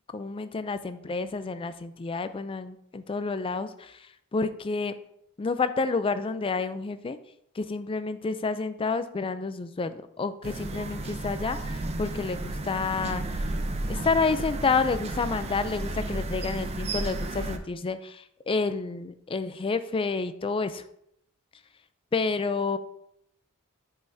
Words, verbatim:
comúnmente en las empresas, en las entidades, bueno, en, en todos los lados, porque no falta el lugar donde hay un jefe que simplemente está sentado esperando su sueldo o que simplemente está allá porque le gusta estar ahí sentado, le gusta mandar, le gusta que le traigan el tinto, le gusta sentirse el, el jefe y todo eso. Pero